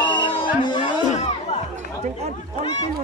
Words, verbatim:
Jangan